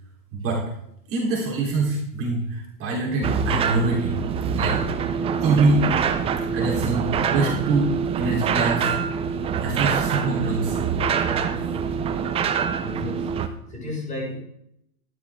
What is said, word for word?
But if the solutions being piloted globally, like E V adoption, waste to energy plants, efficiency programs, Cities like